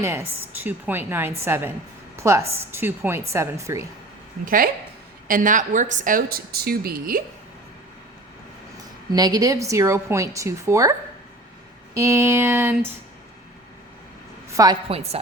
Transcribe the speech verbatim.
minus two point nine seven plus two point seven three, okay? And that works out to be negative zero point two four and five point seven.